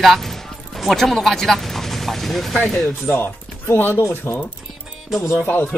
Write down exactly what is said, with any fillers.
的，哇，这么多挂机的，挂机。你看一下就知道，凤凰动物城那么多人发我推。